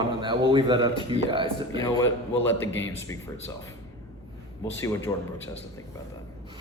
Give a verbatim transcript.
on that. We'll leave that up to you yeah, guys. You know what? We'll let the game speak for itself. We'll see what Jordan Brooks has to think about that.